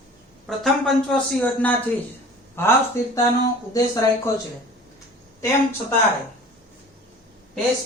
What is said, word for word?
પ્રથમ પંચવર્ષીય યોજનાથી જ ભાવ સ્થિરતાનો ઉદ્દેશ રાખ્યો છે, તેમ છતાં ટેસ્ટ